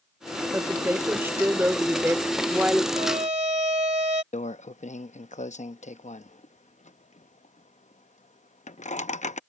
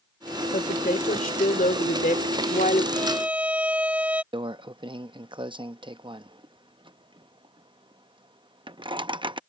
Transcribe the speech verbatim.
Put the paper spilled over the deck while... Door opening and closing, take one.